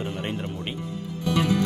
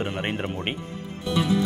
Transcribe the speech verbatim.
Thiru Narendra Modi.